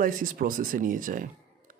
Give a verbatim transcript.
Dialysis প্রসেসে নিয়ে যায়।